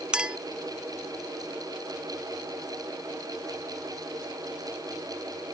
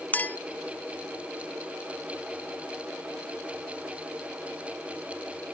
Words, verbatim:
(no speech)